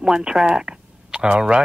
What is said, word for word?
one track. All right.